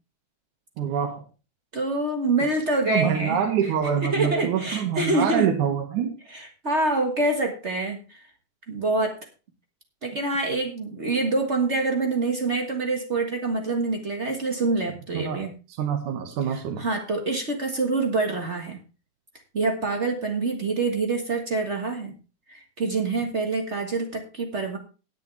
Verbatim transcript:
वाह। तो मिल तो तो गए भंडार लिखा हुआ है, मतलब हैं। एक तो भंडार है लिखा हुआ नहीं। हाँ, वो कह सकते हैं बहुत। लेकिन हाँ, एक ये दो पंक्तियां अगर मैंने नहीं सुनाई तो मेरे इस पोएट्री का मतलब नहीं निकलेगा, इसलिए सुन ले अब तो ये सुना भी। सुना सुना सुना सुना। हाँ, तो इश्क का सुरूर बढ़ रहा है, यह पागलपन भी धीरे धीरे सर चढ़ रहा है, कि जिन्हें पहले काजल तक की परवाह